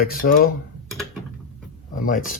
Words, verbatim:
like so. I might